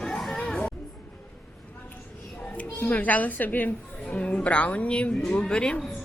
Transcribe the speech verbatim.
Ми взяли собі брауні, блубері.